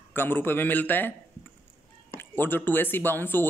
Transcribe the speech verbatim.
कम रुपए में मिलता है। और जो टू एस सी बाउंस